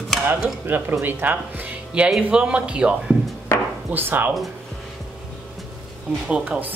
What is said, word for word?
Pra aproveitar. E aí vamos aqui, ó, o sal. Vamos colocar o sal.